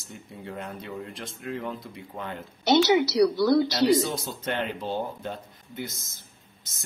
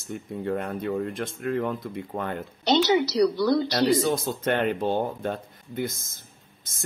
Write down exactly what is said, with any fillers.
sleeping around you, or you just really want to be quiet. Enter to Bluetooth. And it's also terrible that this